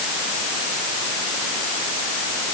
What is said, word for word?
(no speech)